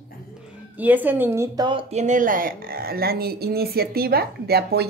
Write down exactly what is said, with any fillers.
Y ese niñito tiene la, la iniciativa de apoyar